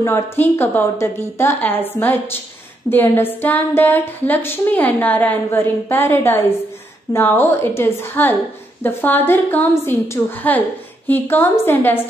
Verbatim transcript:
not think about the Gita as much. They understand that Lakshmi and Narayan were in paradise. Now it is hell. The father comes into hell. He comes and